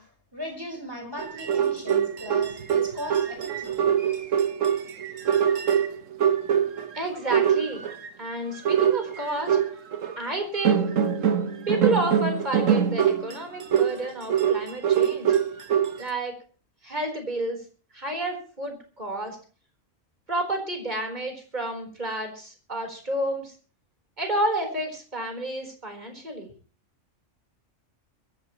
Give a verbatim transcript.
reduce my monthly emissions plus it's cost effective. Exactly. And speaking of cost, I think people often forget the economic burden of climate change, like health bills, higher food cost, property damage from floods or storms. It all affects families financially.